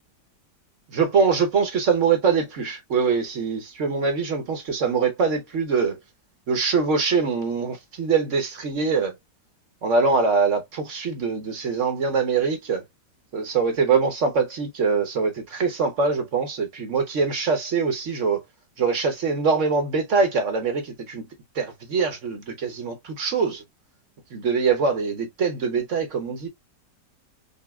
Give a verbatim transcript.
Je pense, je pense que ça ne m'aurait pas déplu. Oui, oui, si, si tu veux mon avis, je ne pense que ça m'aurait pas déplu de, de chevaucher mon, mon fidèle destrier euh, en allant à la, à la poursuite de, de ces Indiens d'Amérique. Ça, ça aurait été vraiment sympathique, euh, ça aurait été très sympa, je pense. Et puis moi qui aime chasser aussi, j'aurais j'aurais chassé énormément de bétail, car l'Amérique était une terre vierge de, de quasiment toutes choses. Donc il devait y avoir des, des têtes de bétail, comme on dit.